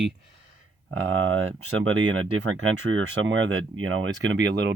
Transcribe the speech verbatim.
uh, somebody in a different country or somewhere that, you know, it's going to be a little